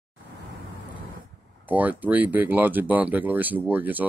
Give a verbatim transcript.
Part three, Big Logic Bomb Declaration of War against all